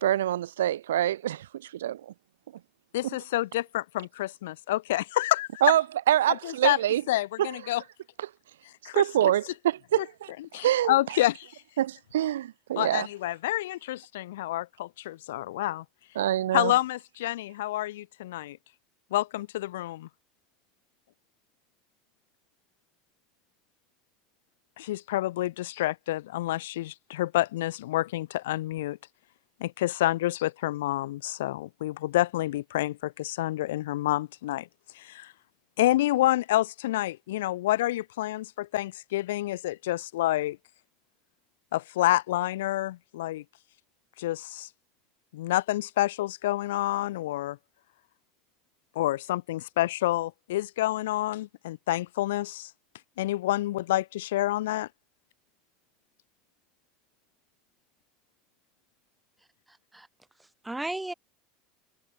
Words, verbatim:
burn them on the stake, right? Which we don't. This is so different from Christmas. Okay. Oh, absolutely. Say, we're going to go forward. Okay. Well, yeah. Anyway, very interesting how our cultures are. Wow. I know. Hello, Miss Jenny. How are you tonight? Welcome to the room. She's probably distracted unless she's her button isn't working to unmute. And Cassandra's with her mom, so we will definitely be praying for Cassandra and her mom tonight. Anyone else tonight? You know, what are your plans for Thanksgiving? Is it just like a flatliner, like just nothing special's going on, or or something special is going on, and thankfulness? Anyone would like to share on that? I